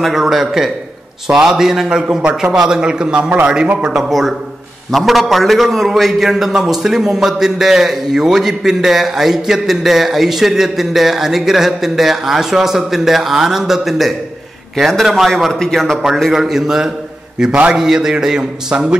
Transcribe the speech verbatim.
സംഘടനകളുടെയൊക്കെ സ്വാധീനങ്ങൾക്കും പക്ഷപാതങ്ങൾക്കും നമ്മൾ അടിമപ്പെട്ടപ്പോൾ നമ്മുടെ പള്ളികൾ നിർവഹിക്കേണ്ടുന്ന മുസ്ലിം ഉമ്മത്തിൻ്റെ യോജിപ്പിൻ്റെ, ഐക്യത്തിൻ്റെ, ഐശ്വര്യത്തിൻ്റെ, അനുഗ്രഹത്തിൻ്റെ, ആശ്വാസത്തിൻ്റെ, ആനന്ദത്തിൻ്റെ കേന്ദ്രമായി വർത്തിക്കേണ്ട പള്ളികൾ ഇന്ന് വിഭാഗീയതയുടെയും സങ്കു